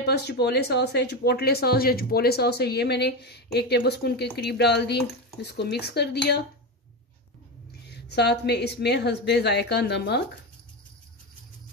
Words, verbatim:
मेरे पास चिपोले सॉस है, chipotle sauce या चिपोले सॉस है, ये मैंने एक टेबलस्पून के करीब डाल दी। इसको मिक्स कर दिया। साथ में इसमें हस्बे जायका नमक,